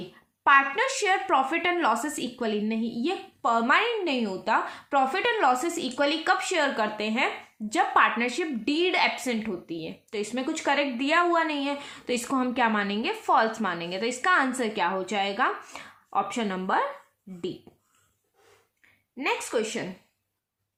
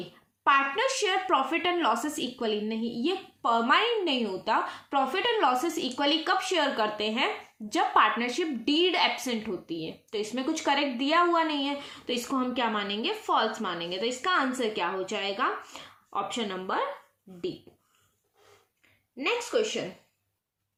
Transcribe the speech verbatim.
Partner share profit and losses equally, नहीं, ये permanent नहीं होता। प्रॉफिट एंड लॉसेस इक्वली कब शेयर करते हैं? जब पार्टनरशिप डीड एब्सेंट होती है। तो इसमें कुछ करेक्ट दिया हुआ नहीं है, तो इसको हम क्या मानेंगे? फॉल्स मानेंगे। तो इसका आंसर क्या हो जाएगा? Option number D. Next question,